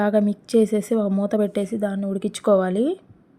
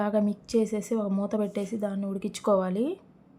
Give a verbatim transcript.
బాగా మిక్స్ చేసేసి ఒక మూత పెట్టేసి దాన్ని ఉడికించుకోవాలి.